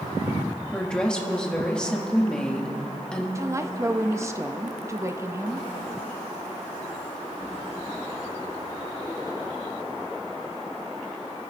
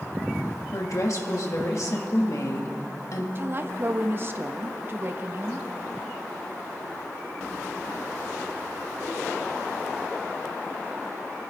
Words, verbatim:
Her dress was very simply made, and shall I throw in a stone to waken her?